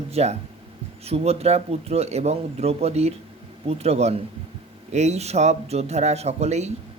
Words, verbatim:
যা সুভদ্রা পুত্র এবং দ্রৌপদীর পুত্রগণ, এই সব যোদ্ধারা সকলেই